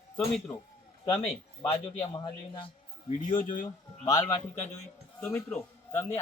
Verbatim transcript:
તો મિત્રો તમે બાજોટિયા મહાદેવના વિડીયો જોયો, બાલ વાટિકા જોઈ, તો મિત્રો તમને